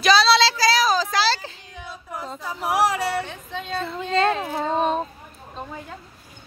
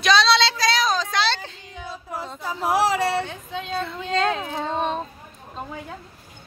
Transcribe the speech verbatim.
Yo no le creo, ¿sabes qué? Otros amores. ¿Cómo ella?